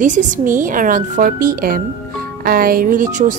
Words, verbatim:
This is me around four p m I really chose